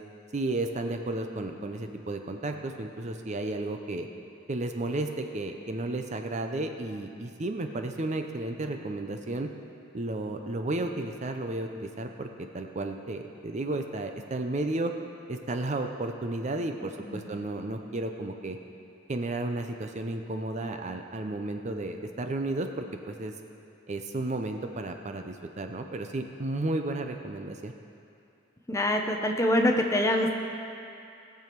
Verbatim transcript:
si están de acuerdo con con ese tipo de contactos, o incluso si hay algo que que les moleste, que que no les agrade. Y y sí, me parece una excelente recomendación. Lo lo voy a utilizar, lo voy a utilizar porque tal cual te te digo, está está el medio, está la oportunidad y, por supuesto, no no quiero como que generar una situación incómoda al al momento de de estar reunidos, porque, pues, es es un momento para para disfrutar, ¿no? Pero sí, muy buena recomendación. Nada, total, qué bueno que te haya gus